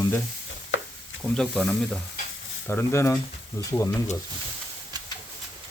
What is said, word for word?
근데 꼼짝도 안 합니다. 다른 데는 넣을 수가 없는 것 같습니다.